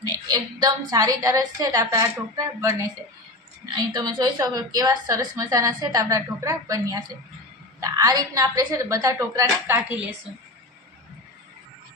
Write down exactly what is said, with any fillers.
ને એકદમ સારી તરસ છે તો આપણા આ ઢોકળા બને છે. અહીં તમે જોઈ શકો કેવા સરસ મજાના છે તો આપણા ઢોકળા બન્યા છે. તો આ રીતના આપણે છે તો બધા ઢોકળાને કાઢી લેશું.